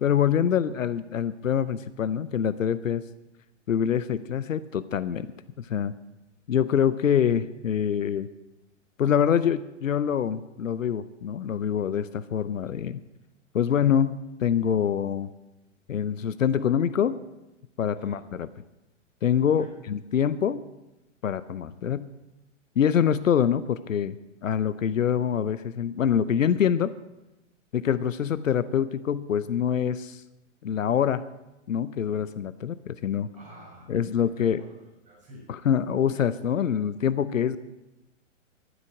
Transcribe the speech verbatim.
Pero volviendo al, al, al problema principal, ¿no? Que la terapia es privilegio de clase, totalmente. O sea, yo creo que, eh, pues la verdad yo, yo lo, lo vivo, ¿no? Lo vivo de esta forma de, pues bueno, tengo el sustento económico para tomar terapia. Tengo el tiempo para tomar terapia. Y eso no es todo, ¿no? Porque a lo que yo a veces, en- bueno, lo que yo entiendo de que el proceso terapéutico pues no es la hora, ¿no? Que duras en la terapia, sino Ah, es lo que sí. usas, ¿no? El tiempo que es